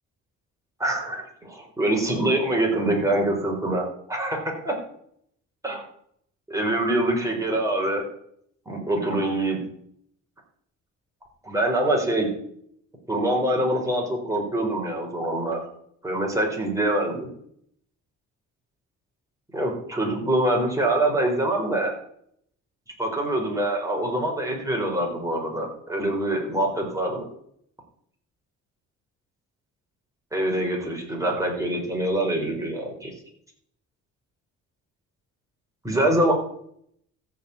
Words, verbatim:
Böyle zıplayıp mı getirdin kanka sırtına? Evin bir yıllık şekeri abi. Oturun yiyin. Ben ama şey, Kurban Bayramı'nı falan çok korkuyordum ya o zamanlar. Böyle mesela çizgiye verdim. Yok çocukluğum verdiği şey hala da izlemem de. Hiç bakamıyordum ya. O zaman da et veriyorlardı bu arada. Öyle bir muhabbet vardı. Evine götür işte. Zaten köyde tanıyorlar ya birbirini herkes. Güzel zaman.